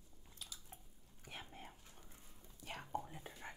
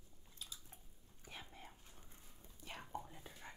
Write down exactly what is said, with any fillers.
Ja, ma'am. Yeah, only the rice.